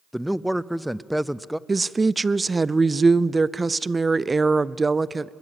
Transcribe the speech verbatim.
The new workers and peasants got his features had resumed their customary air of delicate